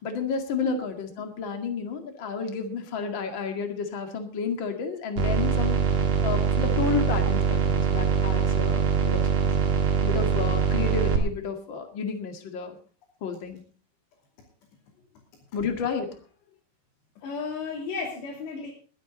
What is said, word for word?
But then there's similar curtains. Now I'm planning, you know, that I will give my father the i- idea to just have some plain curtains and then some uh, the floral patterns curtains. So that adds uh, bit of bit of uh, creativity, a bit of uh, uniqueness to the whole thing. Would you try it? Uh, yes, definitely.